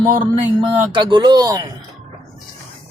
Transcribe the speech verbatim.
Morning mga kagulong.